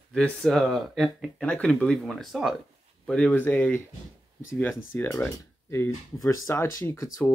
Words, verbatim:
this, uh, and, and I couldn't believe it when I saw it, but it was a, let me see if you guys can see that right, a Versace Couture